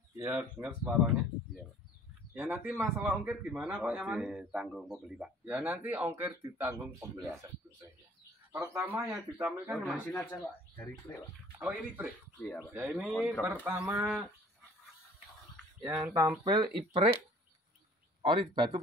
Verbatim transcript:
Ya dengar separohnya. Iya. Ya nanti masalah ongkir gimana oh, Pak Yaman? Ditanggung pembeli Pak. Ya nanti ongkir ditanggung pembeli ya. Saja. Pertama yang ditampilkan oh, dari sini aja Pak, dari pre Pak. Oh ini pre? Iya Pak. Ya ini Kontrol. Pertama yang tampil iprek ori batu.